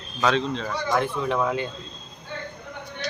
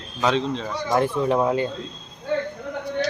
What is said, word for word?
বাড়ি কোন জায়গা? বাড়ি সুইলা মালিয়া।